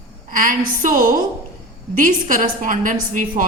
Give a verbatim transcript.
And so these correspondence we follow.